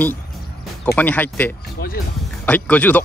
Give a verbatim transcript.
ここに入って、はい、ごじゅうど。